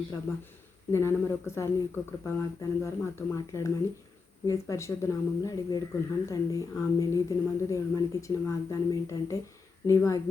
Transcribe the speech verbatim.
ప్రభా. దినాన మరొకసారి నీ యొక్క కృపా వాగ్దానం ద్వారా మాతో మాట్లాడమని యేసు పరిశుద్ధ నామంలో అడిగి వేడుకుంటున్నాం తండ్రి. ఆమె నీ దినమందు దేవుడు మనకి ఇచ్చిన వాగ్దానం ఏంటంటే నీవు